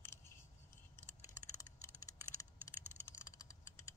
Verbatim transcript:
(no speech)